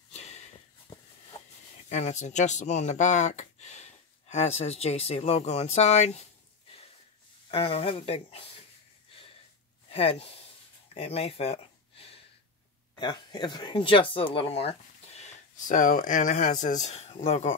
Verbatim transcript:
And it's adjustable in the back. Has his J C logo inside. I don't have a big head. It may fit. Yeah, it adjusts a little more. So, and it has his logo